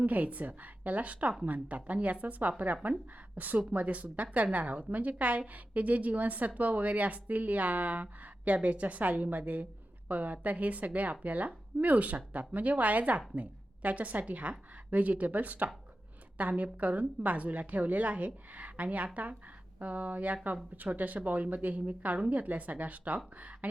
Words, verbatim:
घ्यायचं, याला स्टॉक म्हणतात. आणि याचाच वापर आपण सूपमध्ये सुद्धा करणार आहोत. म्हणजे काय, हे जे जीवनसत्व वगैरे असतील या कॅबेजच्या सालीमध्ये तर हे सगळे आपल्याला मिळू शकतात, म्हणजे वाया जात नाही. त्याच्यासाठी हा व्हेजिटेबल स्टॉक तर आम्ही करून बाजूला ठेवलेला आहे. आणि आता या का छोट्याशा बाउलमध्ये हे मी काढून घेतला आहे सगळा स्टॉक. आणि